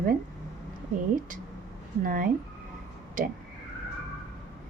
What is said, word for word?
seven, eight, nine, ten.